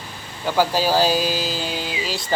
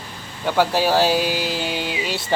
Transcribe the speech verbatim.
kapag kayo ay i-start